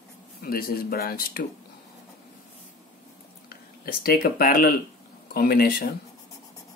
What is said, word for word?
This is branch two. Let's take a parallel combination.